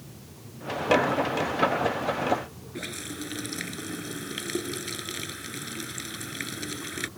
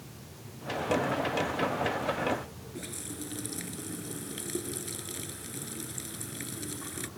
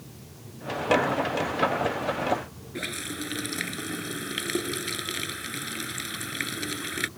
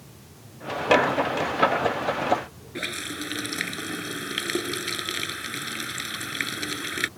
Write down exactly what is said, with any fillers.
(no speech)